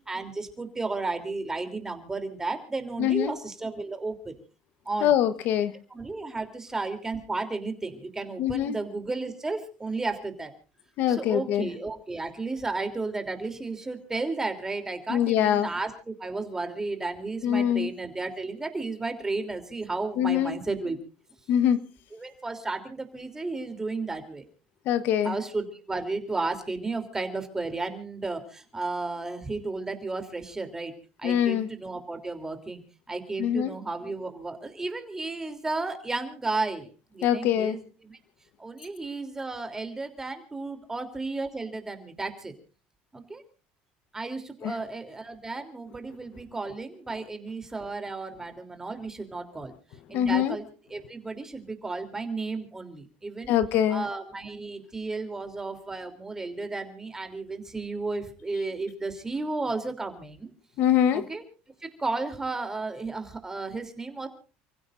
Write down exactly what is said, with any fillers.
and just put your I D I D number in that. Then only your Mm-hmm. system will open on. Oh, okay. Then only you have to start. You can start anything. You can open the Mm-hmm. Google itself only after that. So Okay, okay, okay. okay. At least I told that at least she should tell that, right? I can't even Yeah. ask him. I was worried, and he's my Mm-hmm. trainer. They are telling that he's my trainer. See how my Mm-hmm. mindset will be. Mm-hmm. Even for starting the P J, he is doing that way. I Okay. was totally worried to ask any of kind of query, and uh, uh, he told that you are fresher, right? I came to Mm. know about your working. I came to know Mm-hmm. how you work. Even he is a young guy. Getting this, Okay. even only he is uh, elder than two or three years elder than me. That's it. Okay. I used to uh, uh, uh, then nobody will be calling by any sir or madam and all. We should not call. In their Mm-hmm. culture, everybody should be called by name only. Even Okay. uh, my T L was of uh, more elder than me, and even C E O. If if the C E O also coming, Mm-hmm. okay, we should call her uh, uh, uh, his name or